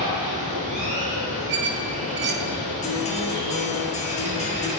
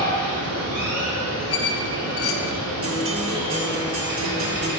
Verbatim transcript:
(no speech)